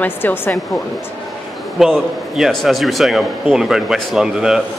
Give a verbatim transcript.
Am I still so important? Well, yes, as you were saying, I'm born and bred in West Londoner.